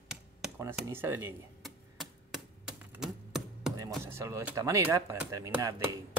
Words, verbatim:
con la ceniza de levia. Podemos hacerlo de esta manera para terminar de